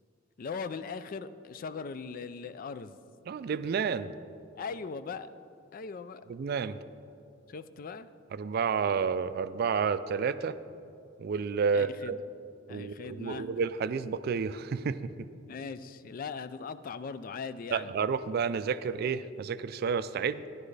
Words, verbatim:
اللي هو من الاخر شجر ال- الارز. آه لبنان. ايوه بقى، ايوه بقى. لبنان. شفت بقى. أربعة أربعة ثلاثة وال اي خدمه، اي خدمه. وللحديث بقية. ماشي، لا هتتقطع برضو عادي يعني. لا أروح بقى أنا أذاكر إيه، أذاكر شوية وأستعد.